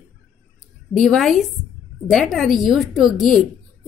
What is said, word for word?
Devices that are used to give